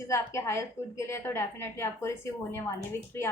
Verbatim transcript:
चीज़ आपके highest good के लिए, तो डेफिनेटली आपको रिसीव होने वाली है विक्ट्री।